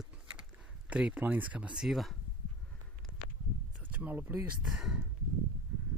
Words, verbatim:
tri planinska masiva. Sad ću malo blist.